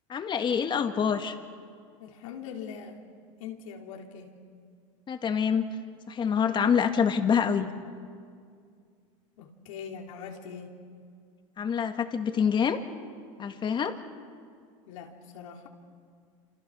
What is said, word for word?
عاملة ايه ايه الأخبار؟ الحمد لله. انتي اخبارك ايه؟ أنا تمام. صحية النهاردة عاملة أكلة بحبها قوي. اوكي، عملتي ايه؟ عاملة فتة بتنجان، عارفاها؟ لا بصراحة.